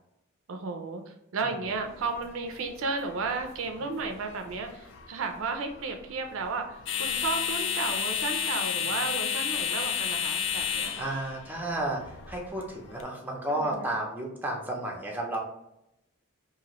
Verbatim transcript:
โอ้โฮ แล้วอย่างเงี้ย พอมันมีฟีเชอร์ หรือว่าเกมรุ่นใหม่มาแบบเนี้ย ถ้าหากว่าให้เปรียบเทียบแล้วอะ คุณชอบรุ่นเก่า เวอร์ชันเก่า หรือว่าเวอร์ชันใหม่มากกว่ากันเหรอคะ? แบบเนี้ย อ่า ถ้าให้พูดถึงอะเนาะ มันก็อือฮึ ตามยุคตามสมัยอะครับ เรา